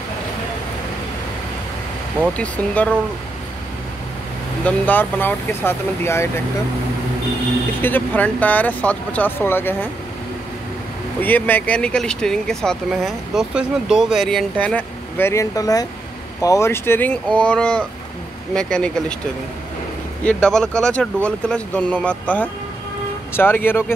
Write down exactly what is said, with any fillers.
बहुत ही सुंदर और दमदार बनावट के साथ में दिया है ट्रैक्टर। इसके जो फ्रंट टायर है सात पचास सोलह के हैं, तो ये मैकेनिकल स्टीयरिंग के साथ में है। दोस्तों इसमें दो वेरिएंट है ना, वेरिएंटल है पावर स्टीयरिंग और मैकेनिकल स्टीयरिंग। ये डबल क्लच और डुअल क्लच दोनों में आता है। चार गियरों के